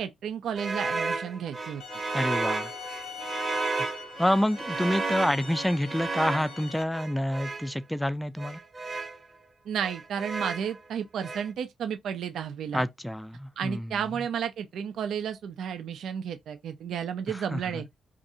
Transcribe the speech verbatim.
Catering कॉलेजला admission घ्यायची होती. अरे वाह! अ, मग तुम्ही तर ॲडमिशन घेतलं का? हा तुमच्या न ते शक्य झालं नाही तुम्हाला? नाही, कारण माझे काही पर्सेंटेज कमी पडले दहावी ला अच्छा. आणि त्यामुळे हं. मला केटरिंग कॉलेजला सुद्धा ॲडमिशन घेता घेत घ्यायला म्हणजे जमलं नाही.